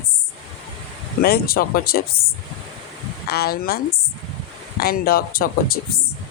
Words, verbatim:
milk choco chips, almonds and dark choco chips.